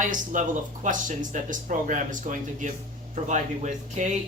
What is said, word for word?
highest level of questions that this program is going to give, provide me with. K